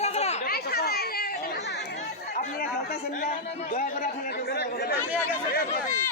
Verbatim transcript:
আপনারা খেলতেছেন না, দয়া করে